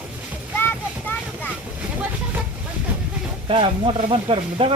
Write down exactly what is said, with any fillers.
काय मोटर बंद कर.